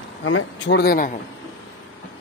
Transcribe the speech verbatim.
हमें छोड़ देना है।